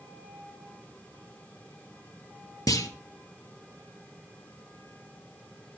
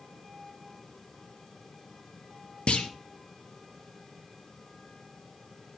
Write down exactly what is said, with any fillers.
(no speech)